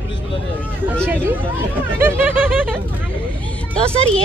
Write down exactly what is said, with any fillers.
अच्छा जी। तो सर ये